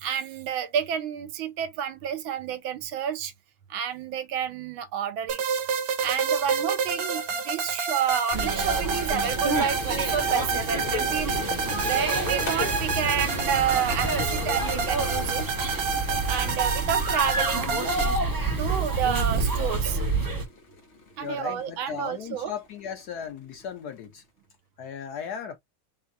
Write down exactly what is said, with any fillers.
and uh, they can sit at one place and they can search and they can order it. And one more thing, this sho- online shopping is available like twenty-four by seven. That means when we want, we can uh, access it and we can use it, and uh, without traveling to the stores. And, You're I right, al- but the and online also, shopping has a disadvantage. I, I had